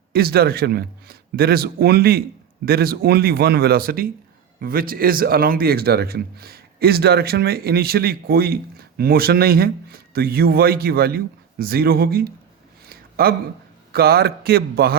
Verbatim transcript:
इस डायरेक्शन में there is only there is only one velocity which is along the x direction. इस direction में initially कोई motion नहीं है, तो यू वाई की वैल्यू ज़ीरो होगी। अब कार के बाहर